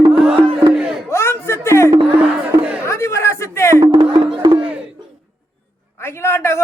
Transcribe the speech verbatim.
ஓம் சக்தி ஆதிபராசக்தி அகிலாண்ட